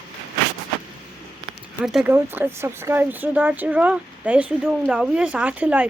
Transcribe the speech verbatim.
არ დაგავიწყეთ subscribe-ს რო დააჭირო და ეს ვიდეო უნდა ავიდეს ათი ლაიქი.